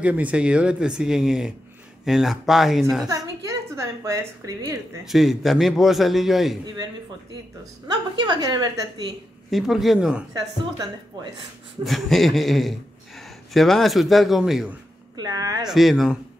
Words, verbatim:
Que mis seguidores te siguen eh, en las páginas. Si tú también quieres, tú también puedes suscribirte. Sí, también puedo salir yo ahí. Y ver mis fotitos. No, pues ¿quién va a querer verte a ti? ¿Y por qué no? Se asustan después. Se van a asustar conmigo. Claro. Sí, ¿no?